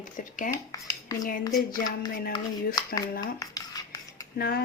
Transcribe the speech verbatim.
எடுத்துருக்கேன். நீங்கள் எந்த ஜாம் வேணாலும் யூஸ் பண்ணலாம். நான்